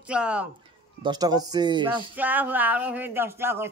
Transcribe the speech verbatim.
দশটা করছি দশটা আরো দশটা